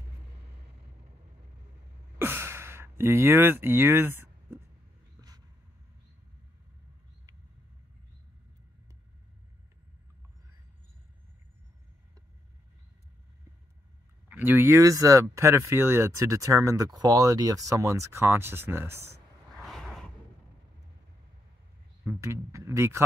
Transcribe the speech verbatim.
You use, use... You use uh, pedophilia to determine the quality of someone's consciousness. Be because